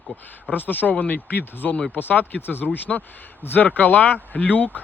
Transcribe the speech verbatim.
Розташований під зоною посадки, це зручно. Дзеркала, люк.